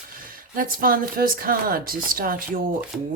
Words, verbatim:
Let's find the first card to start your